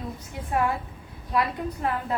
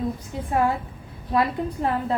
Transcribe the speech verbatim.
इसके साथ वालेकुम सलाम।